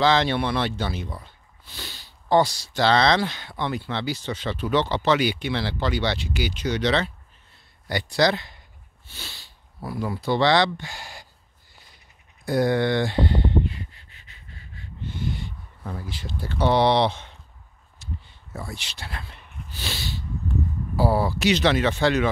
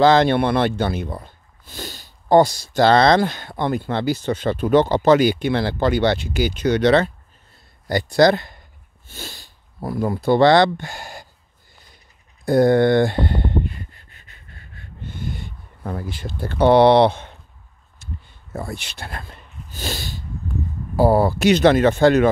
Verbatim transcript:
lányom a Nagy Danival. Aztán, amit már biztosra tudok, a Paliék kimennek Pali bácsi két csődöre. Egyszer. Mondom tovább. Ö... Már meg is jöttek. A... Ja, Istenem. A Kis Danira felül